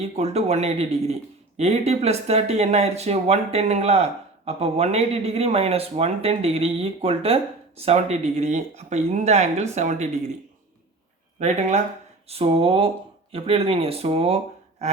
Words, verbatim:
Equal to one eighty degree. Eighty plus thirty என்ன ஆயிடுச்சு? One டென்னுங்களா? அப்போ one eighty degree minus one ten degree equal to seventy degree. அப்போ இந்த angle seventy degree ரைட்டுங்களா? So எப்படி எழுதுவீங்க? ஸோ